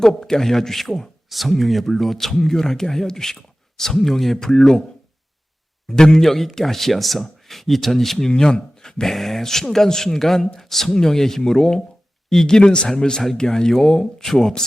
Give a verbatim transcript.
뜨겁게 하여 주시고 성령의 불로 정결하게 하여 주시고 성령의 불로 능력 있게 하시어서 이천이십육 년 매 순간순간 성령의 힘으로 이기는 삶을 살게 하여 주옵소서.